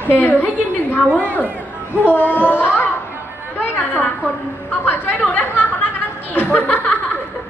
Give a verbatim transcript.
หรือให้ยืนหนึ่งทาวเวอร์โหด้วยกันสองคนเอาขวัญช่วยดูด้วยข้างล่างเขานั่งกันตั้งกี่คน